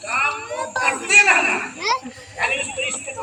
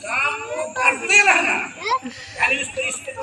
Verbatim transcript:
Kamu kan bilang,